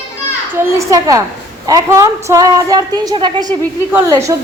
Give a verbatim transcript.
চল্লিশ টাকা। এখন ছয় হাজার তিনশো টাকায় সে বিক্রি করলে